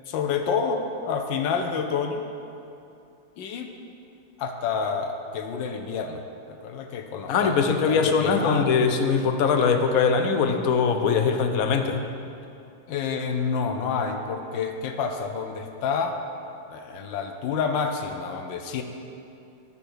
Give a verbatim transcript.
sobre todo a finales de otoño y hasta que dure el invierno. Recuerda que con ah, yo pensé que había zonas donde si no importara la época del año, igualito podías ir tranquilamente. Eh, no, no hay, porque ¿qué pasa? Donde está en la altura máxima, donde sí